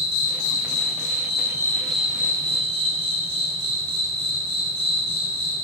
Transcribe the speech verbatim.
(no speech)